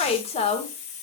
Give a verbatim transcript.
Right, so